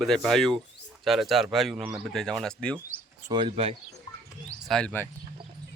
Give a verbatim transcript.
બધા ભાઈઓ ચારે ચાર ભાઈઓને અમે બધા જવાના દીવ સોહેલભાઈ સાહિલભાઈ